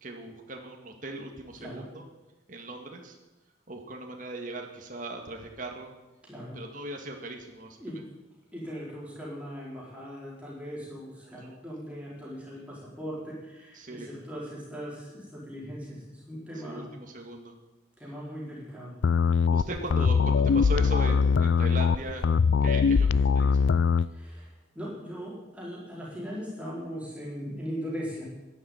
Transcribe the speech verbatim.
que buscarme un hotel último Claro, segundo en Londres o buscar una manera de llegar quizá a través de carro, claro. pero todo hubiera sido carísimo, Y, básicamente. y tener que buscar una embajada tal vez o buscar Ujú. dónde actualizar el pasaporte, y Sí, hacer todas estas, estas diligencias. Es un sí, tema, último segundo. tema muy delicado. ¿Usted cuando, cuando te pasó eso en, en Tailandia, qué, qué es lo que usted hizo? No, yo al- a la final estábamos en, en Indonesia.